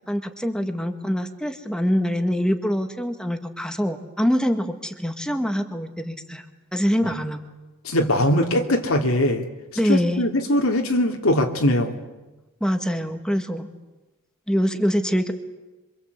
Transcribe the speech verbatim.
약간 잡생각이 많거나 스트레스 많은 날에는 일부러 수영장을 더 가서 아무 생각 없이 그냥 수영만 하다 올 때도 있어요. 다시 생각 안 하고. 진짜 마음을 깨끗하게 스트레스 네. 해소를 해주는 것 같으네요. 맞아요. 그래서 요새 요새 즐겨